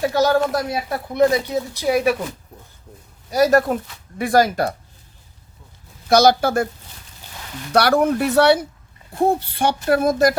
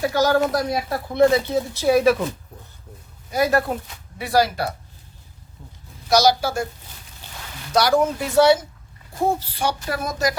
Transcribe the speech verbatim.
কালারের মধ্যে আমি একটা খুলে দেখিয়ে দিচ্ছি। এই দেখুন, এই দেখুন ডিজাইনটা, কালারটা দেখ, দারুণ ডিজাইন, খুব সফটের মধ্যে।